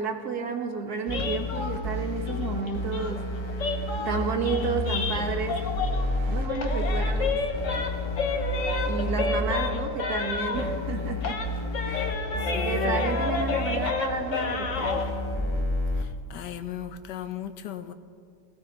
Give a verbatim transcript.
Ojalá pudiéramos volver en el tiempo y estar en esos momentos tan bonitos, tan padres, muy buenos recuerdos. Y las mamás, ¿no? Que también que saben tener una memoria cada día. Ay, a mí me gustaba mucho